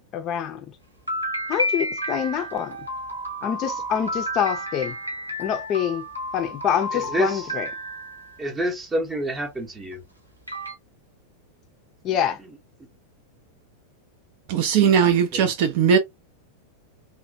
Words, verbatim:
around. How do you explain that one? I'm just, I'm just asking. I'm not being funny, but I'm just is this, wondering. Is this something that happened to you? Yeah. Well, see, now you've just admit